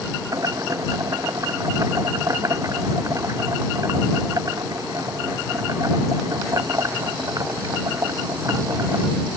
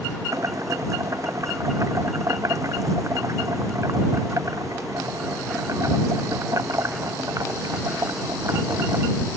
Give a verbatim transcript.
(no speech)